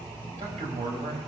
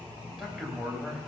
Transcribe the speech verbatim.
Not good, Mortimer.